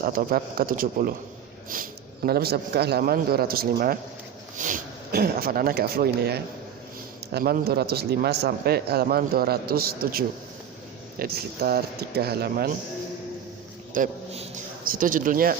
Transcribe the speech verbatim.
atau bab ke tujuh puluh. Anda bisa buka halaman dua ratus lima. Afan anak gak flow ini ya. Halaman dua ratus lima sampai halaman dua ratus tujuh. Jadi sekitar tiga halaman. Baik. Situ judulnya